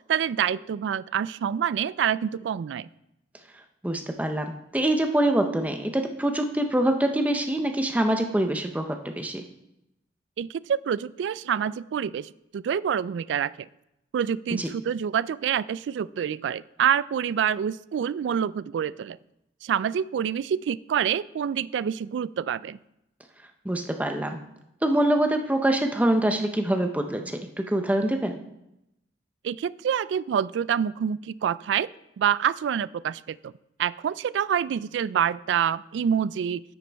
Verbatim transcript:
তাদের দায়িত্বভাগ আর সম্মানে তারা কিন্তু কম নয়। বুঝতে পারলাম। তো এই যে পরিবর্তনে, এটাতে প্রযুক্তির প্রভাবটা কি বেশি নাকি সামাজিক পরিবেশের প্রভাবটা বেশি? এক্ষেত্রে প্রযুক্তি আর সামাজিক পরিবেশ দুটোই বড় ভূমিকা রাখে। প্রযুক্তি জি। দ্রুত যোগাযোগের একটা সুযোগ তৈরি করে, আর পরিবার ও স্কুল মূল্যবোধ গড়ে তোলে। সামাজিক পরিবেশই ঠিক করে কোন দিকটা বেশি গুরুত্ব পাবে। বুঝতে পারলাম। তো মূল্যবোধের প্রকাশের ধরনটা আসলে কিভাবে বদলেছে? একটু কি উদাহরণ দিবেন? এক্ষেত্রে আগে ভদ্রতা মুখোমুখি কথায় বা আচরণে প্রকাশ পেত। এখন সেটা হয় ডিজিটাল বার্তা, ইমোজি